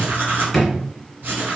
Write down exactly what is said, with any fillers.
(no speech)